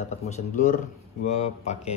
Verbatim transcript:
dapat motion blur, gue pakai